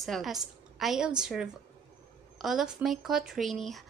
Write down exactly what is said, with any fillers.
As I observe, all of my co-trainees